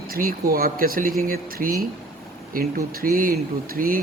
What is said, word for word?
three को आप कैसे लिखेंगे, three into three into three